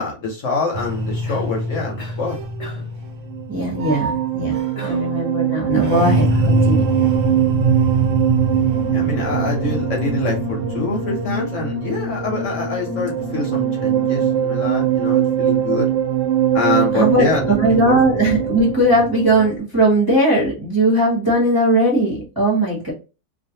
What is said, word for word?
Uh, the salt and the showers, yeah, both. Yeah, yeah, yeah. I remember now. No, go ahead. Continue. Yeah, I mean, I, I did I did it like for two or three times, and yeah, I, I, I started to feel some changes in my life. You know, it's feeling good. Um, Oh, but but yeah, oh my of course, God, we could have begun from there. You have done it already. Oh my God.